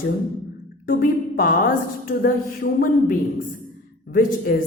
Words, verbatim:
to be passed to the human beings, which is